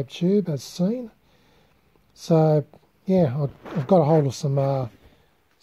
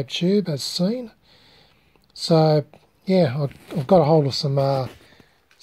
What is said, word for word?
tube as seen. So yeah, I've got a hold of some uh,